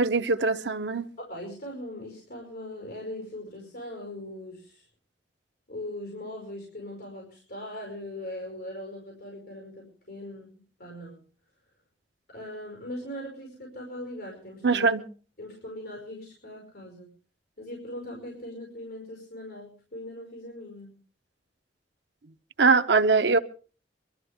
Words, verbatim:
de infiltração, não é? Opa, isto estava, isto estava, era infiltração, os, os móveis que eu não estava a gostar, era o lavatório que era muito pequeno, pá, não. Uh, mas não era por isso que eu estava a ligar, temos, mas, temos, temos combinado vir chegar a casa. Mas ia perguntar o que é que tens na tua emenda semanal, porque eu ainda não fiz a minha. Ah, olha, eu